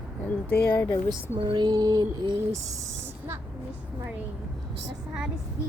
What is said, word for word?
And there, the Wismarine is... It's not Wismarine. That's Harris Beach.